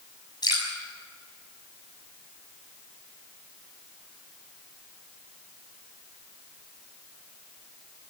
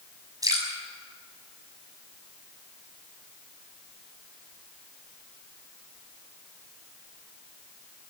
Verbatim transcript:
(no speech)